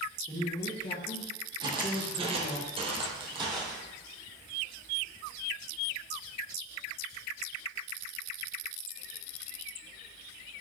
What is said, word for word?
When you're ready, Captain, the finish pretty well.